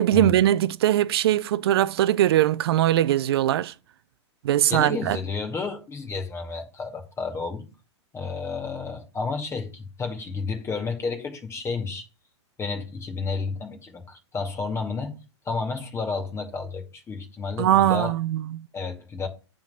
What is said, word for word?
bileyim Venedik'te hep şey fotoğrafları görüyorum. Kanoyla geziyorlar Gene vesaire. geziliyordu. Biz gezmeme taraftarı olduk. Ee, ama şey tabii ki gidip görmek gerekiyor çünkü şeymiş. Venedik iki bin elliden mi iki bin kırktan sonra mı ne? Tamamen sular altında kalacakmış. Büyük ihtimalle bir Aa, daha evet bir daha